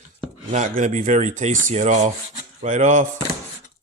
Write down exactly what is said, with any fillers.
Not going to be very tasty at all. Right off,